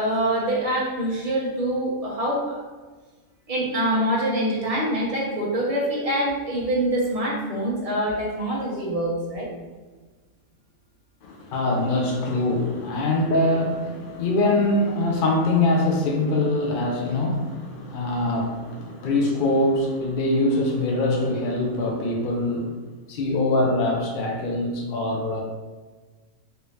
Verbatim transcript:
Uh, they are crucial to how in uh, modern entertainment like photography and even the smartphones uh, technology works, right? Ah, that's true. And uh, even uh, something as a simple as you know, uh, prescopes, they uses mirrors to help uh, people see over obstacles or uh,